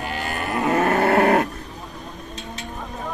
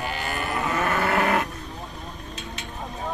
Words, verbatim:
(no speech)